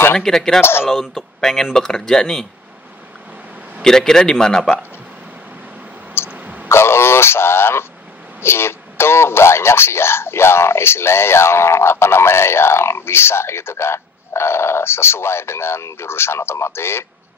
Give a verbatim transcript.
Karena kira-kira kalau untuk pengen bekerja nih, kira-kira di mana Pak? Kalau lulusan itu banyak sih ya, yang istilahnya yang apa namanya yang bisa gitu kan, uh, sesuai dengan jurusan otomotif.